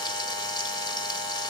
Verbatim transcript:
(no speech)